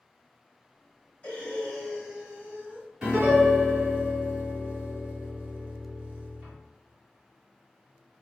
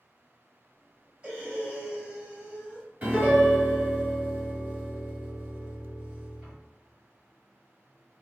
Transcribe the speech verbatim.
(no speech)